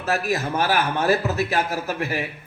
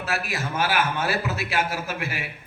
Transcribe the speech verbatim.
कि हमारा हमारे प्रति क्या कर्तव्य है।